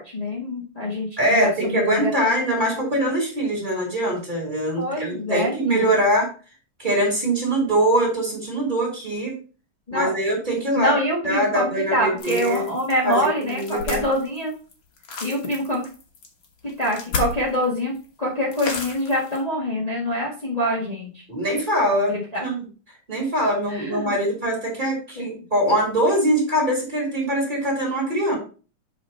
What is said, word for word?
Nem a gente tem É, tem essa que aguentar, ainda mais para cuidar dos filhos, né, não adianta. Eu eu Pois tenho é, que e melhorar querendo sentindo dor, eu tô sentindo dor aqui, mas Não aí eu tenho que ir lá não, e o primo cuidar, dar como banho que na tá? Porque o bebê, homem é fazer mole, né, qualquer comida. dorzinha e o primo como que tá? Que qualquer dorzinha, qualquer coisinha eles já estão morrendo, né, não é assim igual a gente. Nem fala, Ele tá nem fala. Meu meu marido parece até que é que ó, uma dorzinha de cabeça que ele tem, parece que ele tá tendo uma criança.